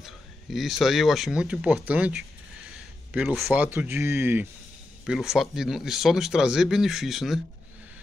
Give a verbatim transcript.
E isso aí eu acho muito importante pelo fato de, pelo fato de, de só nos trazer benefício, né?